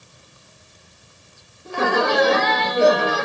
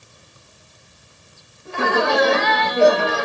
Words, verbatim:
(no speech)